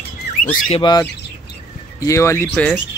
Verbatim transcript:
उसके बाद ये वाली पैर